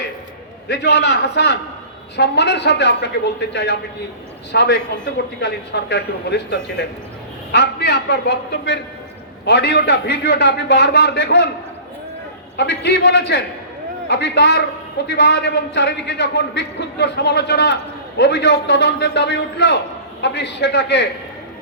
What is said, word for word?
রেজওয়ানা হাসান সম্মানের সাথে আপনাকে বলতে চাই, আপনি কি সাবেক অন্তর্বর্তীকালীন সরকারের উপদেষ্টা ছিলেন, আপনি আপনার বক্তব্যের অডিওটা ভিডিওটা আপনি বারবার দেখুন, আপনি কি বলেছেন। আপনি তার প্রতিবাদ এবং চারিদিকে যখন বিক্ষুব্ধ সমালোচনা, অভিযোগ, তদন্তের দাবি উঠল, আপনি সেটাকে